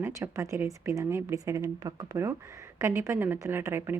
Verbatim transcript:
Chapati recipe தாங்க எப்படி செய்கிறதுன்னு பார்க்க போகிறோம். கண்டிப்பாக இந்த மெத்தடில் ட்ரை பண்ணி